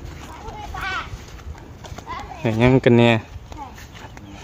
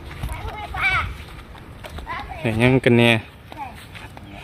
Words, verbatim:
Này nhân kinh nè.